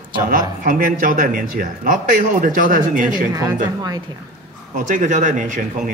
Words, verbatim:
然后旁边胶带粘起来，然后背后的胶带是粘悬空的。再画一条。哦，这个胶带粘悬空。